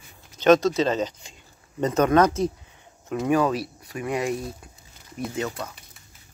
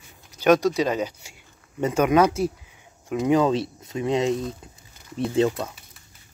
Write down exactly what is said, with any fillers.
Ciao a tutti ragazzi, bentornati sul mio vi- sui miei video qua.